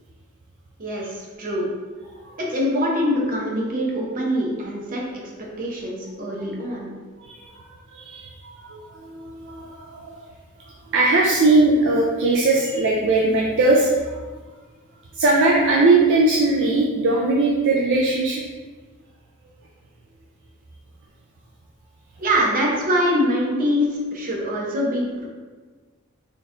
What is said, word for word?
Yes, true. It's important to communicate openly and set expectations early on. I have seen uh, cases like where mentors somewhere unintentionally dominate the relationship. Yeah, that's why mentees should also be